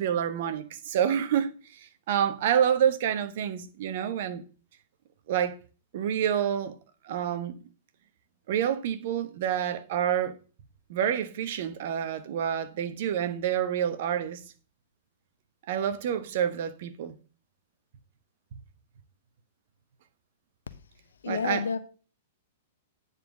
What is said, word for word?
philharmonic. So um, I love those kind of things, you know, when like real um, real people that are very efficient at what they do and they are real artists. I love to observe that people. Like Yeah, I, that